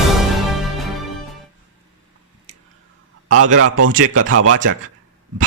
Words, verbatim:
आगरा पहुंचे कथावाचक